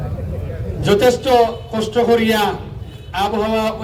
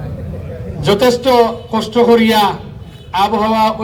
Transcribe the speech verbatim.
যথেষ্ট কষ্ট করিয়া আবহাওয়া